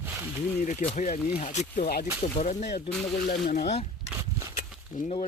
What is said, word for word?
눈이 이렇게 허연히 아직도 아직도 멀었네요. 눈 녹으려면은 눈 녹을